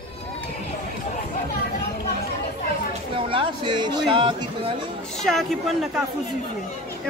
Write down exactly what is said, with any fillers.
Là, c'est chat qui peut aller. Chat qui prend le cafou du vieux.